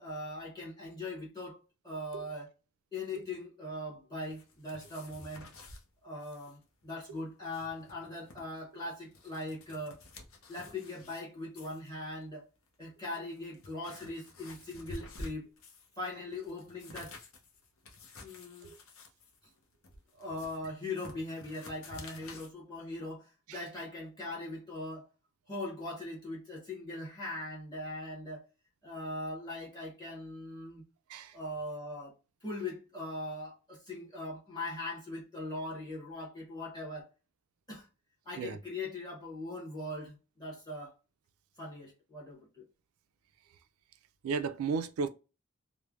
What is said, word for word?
uh, I can enjoy without uh, anything uh, by that's the moment. Um, that's good. And another uh, classic like uh, lifting a bike with one hand, uh, carrying a groceries in single trip, finally opening that uh, hero behavior like I'm a hero, superhero that I can carry with a whole grocery to it a single hand and uh, like I can uh, pull with uh, a sing, uh, my hands with the lorry, rocket, whatever. I Yeah. can create it up a own world. That's the funniest. Whatever. Yeah, the most prof-